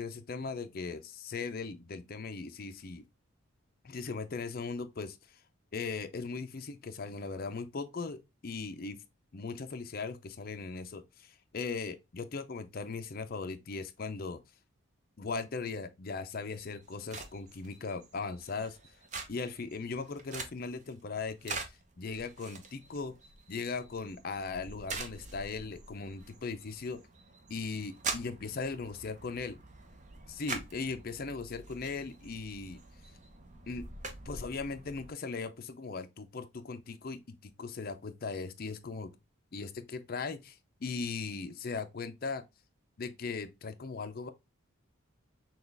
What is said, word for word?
ese tema de que sé del, del tema y sí, sí, si se mete en ese mundo, pues eh, es muy difícil que salgan, la verdad, muy poco y, y mucha felicidad a los que salen en eso. Eh, yo te iba a comentar mi escena favorita y es cuando Walter ya, ya sabía hacer cosas con química avanzadas. Y al fin, yo me acuerdo que era el final de temporada de que llega con Tico, llega con al lugar donde está él, como un tipo de edificio, y, y empieza a negociar con él. Sí, y empieza a negociar con él y mm, pues obviamente nunca se le había puesto como al tú por tú con Tico y, y Tico se da cuenta de esto y es como, ¿y este qué trae? Y se da cuenta de que trae como algo